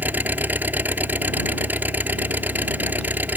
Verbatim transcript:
(no speech)